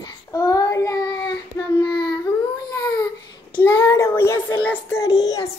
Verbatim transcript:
Hola, mamá. Hola. Claro, voy a hacer las tareas.